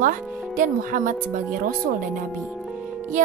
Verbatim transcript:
Allah dan Muhammad sebagai Rasul dan Nabi.